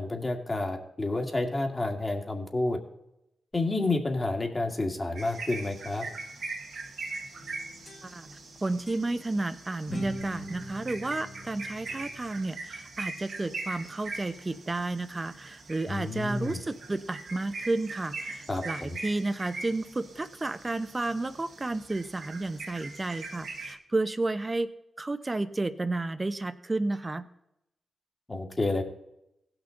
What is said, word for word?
บรรยากาศหรือว่าใช้ท่าทางแทนคำพูดจะยิ่งมีปัญหาในการสื่อสารมากขึ้นไหมครับค่ะคนที่ไม่ถนัดอ่านบรรยากาศนะคะหรือว่าการใช้ท่าทางเนี่ยอาจจะเกิดความเข้าใจผิดได้นะคะหรืออือาจจะรู้สึกมอึดอัดมากขึ้นค่ะครับหลายผมที่นะคะจึงฝึกทักษะการฟังแล้วก็การสื่อสารอย่างใส่ใจค่ะเพื่อช่วยให้เข้าใจเจตนาได้ชัดขึ้นนะคะ โอเคเลย